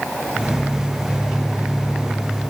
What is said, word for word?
(no speech)